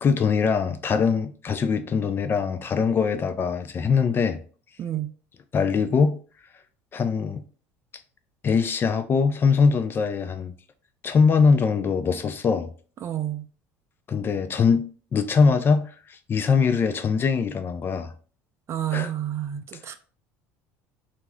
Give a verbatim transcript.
그 돈이랑 다른 가지고 있던 돈이랑 다른 거에다가 이제 했는데 음. 날리고 한 에이씨하고 삼성전자에 한 천만 원 정도 넣었었어. 어. 근데 전 넣자마자 이, 삼 일 후에 전쟁이 일어난 거야. 아, 또 다.